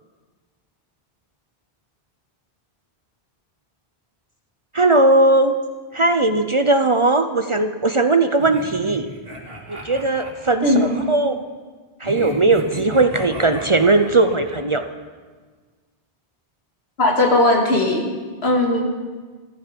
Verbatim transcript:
Hello，嗨，你觉得哦？我想，我想问你一个问题，你觉得分手嗯，后还有没有机会可以跟前任做回朋友？把这个问题，嗯，